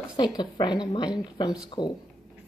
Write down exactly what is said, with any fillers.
Looks like a friend of mine from school.